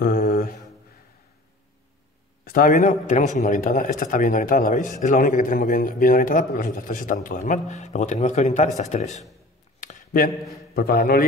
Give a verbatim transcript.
Uh, estaba viendo, tenemos una orientada, esta está bien orientada, ¿la veis? Es la única que tenemos bien, bien orientada porque las otras tres están todas mal. Luego tenemos que orientar estas tres. Bien, pues para no